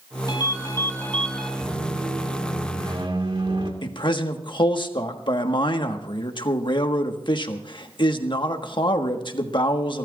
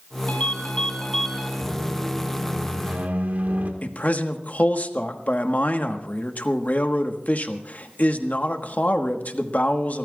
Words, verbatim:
A present of coal stock by a mine operator to a railroad official is not a claw rip to the bowels of